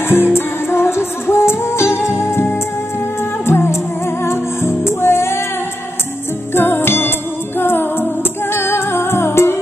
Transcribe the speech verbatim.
I know just where, where, where to go.